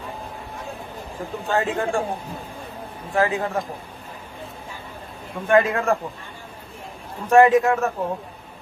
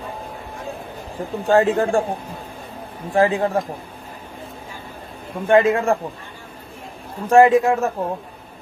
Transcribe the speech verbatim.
Sir तुमचा ID card दाखव, तुमचा आयडी कार्ड दाखव, तुमचा आयडी कार्ड दाखव, तुमचा आयडी कार्ड दाखव.